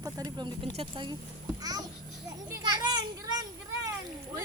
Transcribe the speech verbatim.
Tadi belum dipencet lagi. Keren, keren, keren.